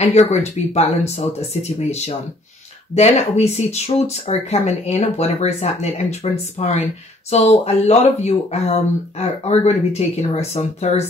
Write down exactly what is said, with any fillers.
and you're going to be balanced out the situation. Then we see truths are coming in, whatever is happening and transpiring. So a lot of you um, are, are going to be taking rest on Thursday.